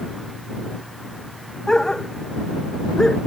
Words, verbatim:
(no speech)